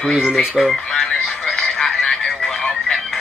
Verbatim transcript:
Please, let's go.